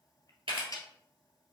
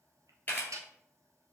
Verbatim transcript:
(no speech)